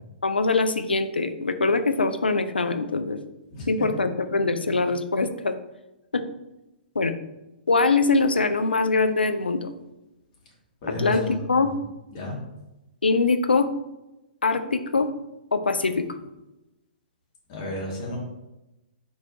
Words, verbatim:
Vamos a la siguiente. Recuerda que estamos para un examen, entonces es importante aprenderse las respuestas. Bueno, ¿cuál es el océano más grande del mundo? ¿Cuál es el océano? ¿Atlántico, ¿Ya? Índico, Ártico o Pacífico? A ver, el océano